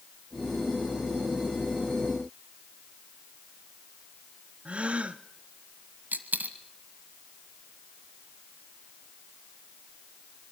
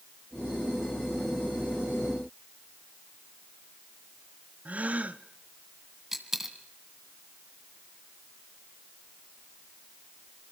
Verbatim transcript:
(no speech)